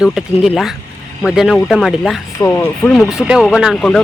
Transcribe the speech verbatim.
ಊಟ ತಿಂದಿಲ್ಲ, ಮಧ್ಯಾಹ್ನ ಊಟ ಮಾಡಿಲ್ಲ. ಸೊ ಫುಲ್ ಮುಗಿಸ್ಬಿಟ್ಟೆ ಹೋಗೋಣ ಅಂದ್ಕೊಂಡು